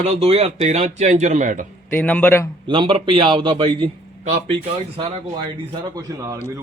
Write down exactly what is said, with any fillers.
Model ਦੋ ਹਜ਼ਾਰ ਤੇਰਾਂ ਚੈਂਜਰ ਮੈਟ ਤੇ ਨੰਬਰ ਨੰਬਰ ਪੰਜਾਬ ਦਾ ਬਾਈ ਜੀ, ਕਾਪੀ ਕਾਗਜ਼ ਸਾਰਾ ਕੁਝ, ਆਈਡੀ ਸਾਰਾ ਕੁਝ ਨਾਲ ਮਿਲੂ।